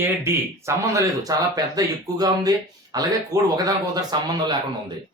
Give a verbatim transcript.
ఏ D సంబంధం లేదు, చాలా పెద్ద ఎక్కువగా ఉంది. అలాగే కోడ్ ఒకదానికి ఒకటి సంబంధం లేకుండా ఉంది.